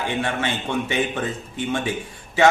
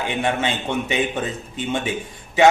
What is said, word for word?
येणार नाही कोणत्याही परिस्थितीमध्ये.